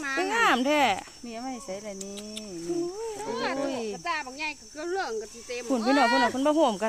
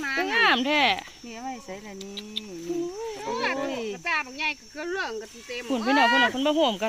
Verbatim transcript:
งามแท้มีอะไรใส่ละนี่จ้าบางใหญ่ก็เรื่องก็เต็มฝุ่นพี่น้องพี่น้องคนมาห่มกัน